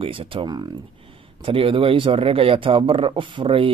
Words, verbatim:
geysato tani odaga isoo reeg ayaa tababar u furay